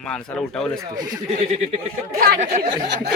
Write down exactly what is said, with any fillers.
माणसाला उठावलंच तू